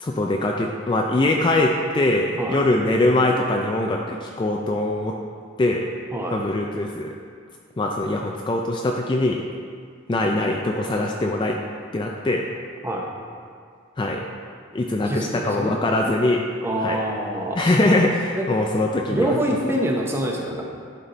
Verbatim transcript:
外出かけ、まあ、家帰ってはい。夜寝る前とかに音楽聴こうと思って、まあ、は Bluetooth、まあそのイヤホン使おうとした時に、ないないどこ探してもないってなって、い。ははい、いつい。なく気づしたかも分からずに、はい、ああ。もうその時え、に両方いっぺん忘れて、にはなくさないですよね。